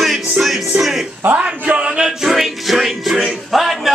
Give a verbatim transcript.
Sleep, sleep, sleep. I'm gonna drink, drink, drink. I know.